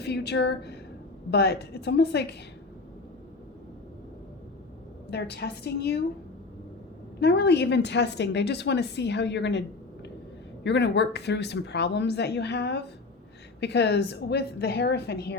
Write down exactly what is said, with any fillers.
future, but it's almost like they're testing you. Not really even testing. They just want to see how you're going to you're going to work through some problems that you have. Because with the Hierophant here,